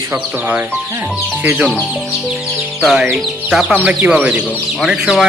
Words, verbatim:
শক্ত হয়, হ্যাঁ সেই জন্য। তাই তাপ আমরা কিভাবে দিব, অনেক সময়